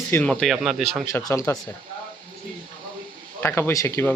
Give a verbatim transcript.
মতোই আপনাদের সংসার চলতেছে? টাকা পয়সা কিভাবে